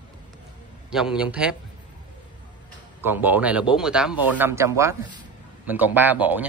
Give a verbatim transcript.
nhông nhông thép. Còn bộ này là bốn mươi tám vôn năm trăm oát. Mình còn ba bộ nha.